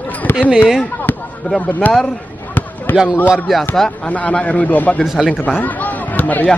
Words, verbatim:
Ini benar-benar yang luar biasa, anak-anak R W dua puluh empat jadi saling kenal, meriah